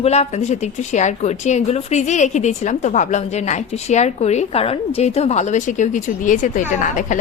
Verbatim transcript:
এগুলো আপনাদের সাথে একটু শেয়ার করছি। এগুলো ফ্রিজেই রেখে দিয়েছিলাম, তো ভাবলাম যে না একটু শেয়ার করি, কারণ যেহেতু ভালোবেসে কেউ কিছু দিয়েছে তো এটা না দেখালে